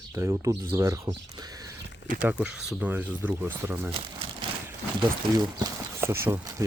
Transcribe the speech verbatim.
Та й отут зверху. І також з одної, з другої сторони. Достаю все, що